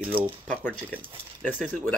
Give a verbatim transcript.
kilo popcorn chicken. Let's taste it without